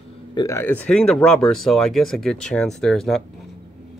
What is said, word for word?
It, it's hitting the rubber, so I guess a good chance there's not